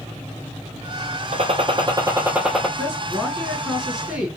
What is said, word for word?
Just walking across the state